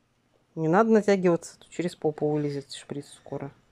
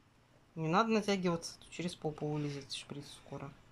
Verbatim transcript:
Не надо натягиваться, тут через попу вылезет шприц скоро.